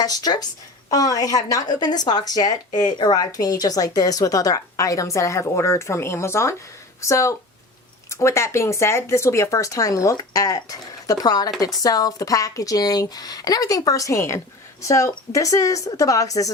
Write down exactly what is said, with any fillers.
strips. Uh, I have not opened this box yet. It arrived to me just like this with other items that I have ordered from Amazon. So with that being said, this will be a first time look at the product itself, the packaging, and everything firsthand. So this is the box. This is